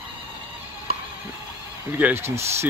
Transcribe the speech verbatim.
You guys can see